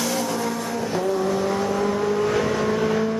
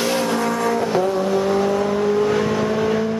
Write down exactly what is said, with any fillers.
(no speech)